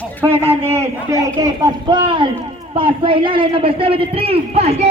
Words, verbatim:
Fernandez, J K Pascual, pass sa ilalim, number seventy-three, Vasquez.